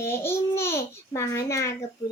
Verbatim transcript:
ඉන්නේ මහානාගපුර